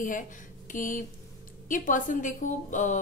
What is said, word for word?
है कि ये पर्सन देखो